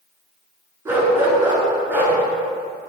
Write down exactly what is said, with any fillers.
(no speech)